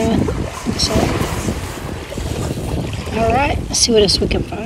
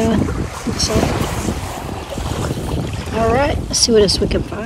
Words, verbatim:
So, all right, let's see what else we can find.